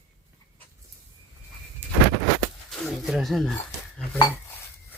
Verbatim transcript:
મિત્રો છે ને આપણે